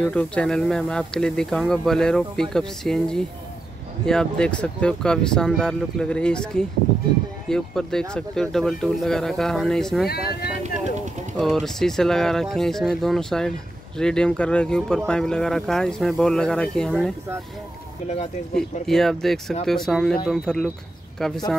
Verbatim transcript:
YouTube channel में मैं आपके लिए दिखाऊंगा बोलेरो पिकअप सीएनजी। ये आप देख सकते हो काफ़ी शानदार लुक लग रही है इसकी। ये ऊपर देख सकते हो डबल टूल लगा रखा है हमने इसमें और शीशे लगा रखे हैं इसमें दोनों साइड। रेडियम कर रखे ऊपर पाइप लगा रखा है, इसमें बॉल लगा रखी है हमने। ये आप देख सकते हो सामने बम्पर लुक काफ़ी